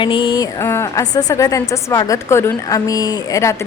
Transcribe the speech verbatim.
आणि असं सगळं त्यांचं स्वागत करून आम्ही रात्री